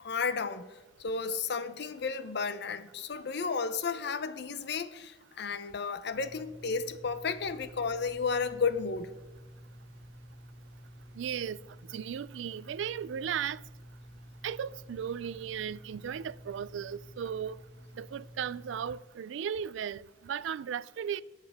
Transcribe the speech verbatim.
hard down so something will burn. And so do you also have a these way and uh, everything tastes perfect and because you are a good mood. Yes, absolutely. When I am relaxed, I cook slowly and enjoy the process, so the food comes out really well. But on rushed days,